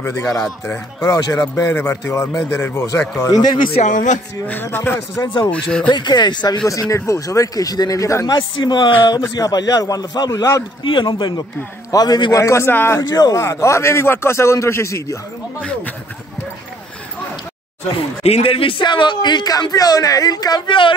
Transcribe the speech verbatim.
di carattere, però c'era bene, particolarmente nervoso. Ecco, intervistiamo Massimo, ne parlo adesso senza voce. Perché stavi così nervoso? Perché ci tenevi tanto? Massimo, come si chiama, Pagliaro, quando fa lui l'album io non vengo più. O avevi qualcosa, o avevi qualcosa contro Cesidio? Intervistiamo il campione, il campione!